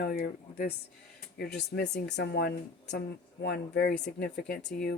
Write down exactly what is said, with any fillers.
know you're this you're just missing someone someone very significant to you.